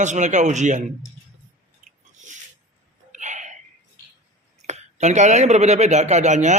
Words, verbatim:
mereka ujian. Dan keadaannya berbeda-beda, keadaannya